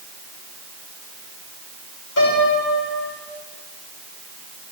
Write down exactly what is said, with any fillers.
(no speech)